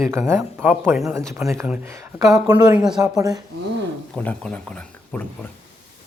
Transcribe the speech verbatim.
இருக்காங்க. பாப்பா என்ன லஞ்ச் பண்ணியிருக்காங்க. அக்கா கொண்டு வரீங்களா சாப்பாடு? கொண்டாங்க கொண்டாங்க கொண்டாங்க போடுங்க போடுங்க.